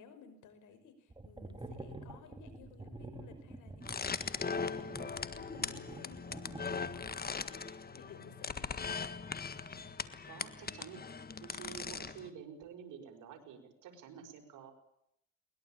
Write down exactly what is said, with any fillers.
Nếu mà mình tới đấy thì mình sẽ có giống như hướng dẫn viên du lịch hay là những có chắc chắn là khi khi đến tới những địa điểm đó thì chắc chắn là sẽ có